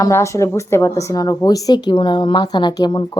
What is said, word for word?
আমরা আসলে বুঝতে পারতেছি না ওনার হয়েছে কি, ওনার মাথা নাকি এমন